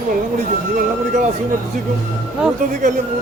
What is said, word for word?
വെള്ളം കുടിക്കും. ഈ വെള്ളം കുടിക്കാതെ അസുഖം വർദ്ധിച്ചിരിക്കും.